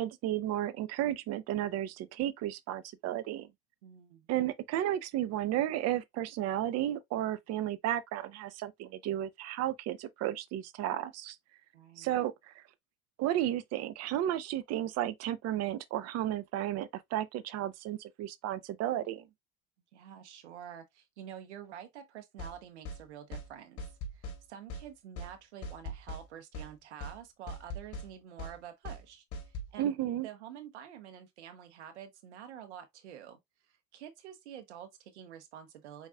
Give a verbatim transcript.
kids need more encouragement than others to take responsibility. Mm. And it kind of makes me wonder if personality or family background has something to do with how kids approach these tasks. Right. So, what do you think? How much do things like temperament or home environment affect a child's sense of responsibility? Yeah, sure. You know, you're right that personality makes a real difference. Some kids naturally want to help or stay on task, while others need more of a push. And Mm-hmm. the home environment and family habits matter a lot too. Kids who see adults taking responsibility